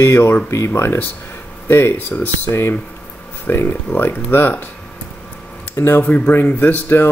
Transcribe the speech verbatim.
A or B minus A. So the same thing like that. And now if we bring this down